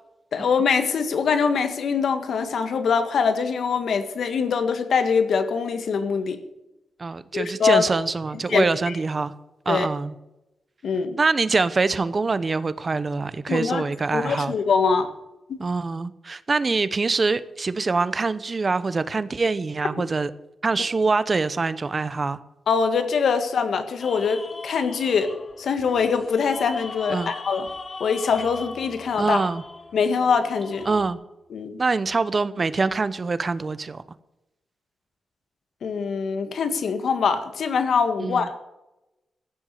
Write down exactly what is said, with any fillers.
但我每次去我感觉我每次运动可能享受不到快乐，就是因为我每次的运动都是带着一个比较功利性的目的。哦，就是健身是吗？就为了身体好。嗯嗯嗯。那你减肥成功了，你也会快乐啊，也可以作为一个爱好。成功啊。哦，那你平时喜不喜欢看剧啊，或者看电影啊，或者看书啊？这也算一种爱好。哦，我觉得这个算吧，就是我觉得看剧算是我一个不太三分钟的爱好了。嗯、我小时候从一直看到大，嗯、每天都要看剧。嗯嗯。那你差不多每天看剧会看多久啊？嗯，看情况吧，基本上五晚。